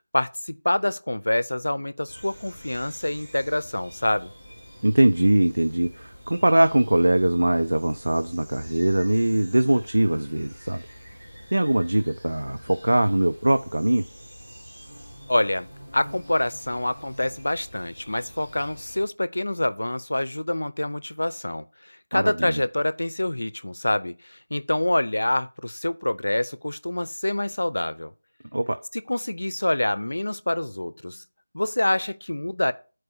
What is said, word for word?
Participar das conversas aumenta sua confiança e integração, sabe? Entendi, entendi. Comparar com colegas mais avançados na carreira me desmotiva às vezes, sabe? Tem alguma dica para focar no meu próprio caminho? Olha, a comparação acontece bastante, mas focar nos seus pequenos avanços ajuda a manter a motivação. Cada Maravilha. trajetória tem seu ritmo, sabe? Então, olhar para o seu progresso costuma ser mais saudável. Opa! Se conseguisse olhar menos para os outros, você acha que muda?